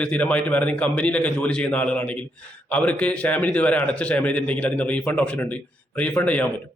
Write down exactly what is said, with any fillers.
സ്ഥിരമായിട്ട് വേറെ ഏതെങ്കിലും കമ്പനിയിലൊക്കെ ജോലി ചെയ്യുന്ന ആളുകളാണെങ്കിൽ അവർക്ക് ക്ഷേമനിധി വരെ അടച്ച ക്ഷേമനിധി ഉണ്ടെങ്കിൽ അതിന് റീഫണ്ട് ഓപ്ഷൻ ഉണ്ട്, റീഫണ്ട് ചെയ്യാൻ പറ്റും.